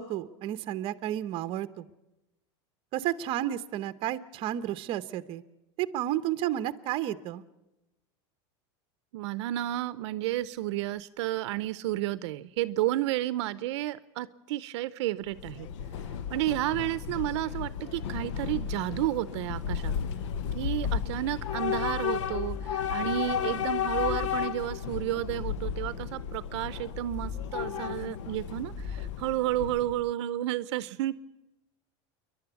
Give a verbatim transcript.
तो आणि संध्याकाळी मावळतो. कसं छान दिसतं ना, काय छान दृश्य असतं ते. ते पाहून तुमच्या मनात काय येतं? मला ना म्हणजे सूर्यास्त आणि सूर्योदय हे दोन वेळी माझे अतिशय फेव्हरेट आहे. म्हणजे ह्या वेळेस ना मला असं वाटतं, की काहीतरी जादू होतंय आकाशात, की अचानक अंधार होतो आणि एकदम हळुवारपणे जेव्हा सूर्योदय होतो, तेव्हा कसा प्रकाश एकदम मस्त असा येतो ना, हळू-हळू, हळू-हळू, हळू असं